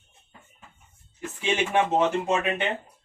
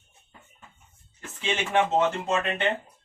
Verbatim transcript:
इसके लिखना बहुत इंपॉर्टेंट है।